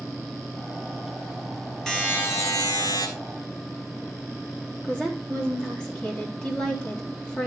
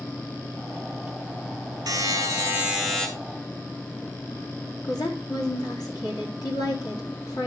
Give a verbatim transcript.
Was that was intoxicated? Do you like it?